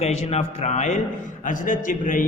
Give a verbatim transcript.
of trial, Hazrat Jibreel